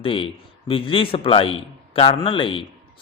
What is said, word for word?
ਦੇ ਬਿਜਲੀ ਸਪਲਾਈ ਕਰਨ ਲਈ